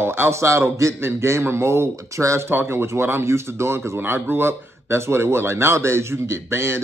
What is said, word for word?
Outside of getting in gamer mode, trash talking, which is what I'm used to doing, because when I grew up, that's what it was. Like nowadays, you can get banned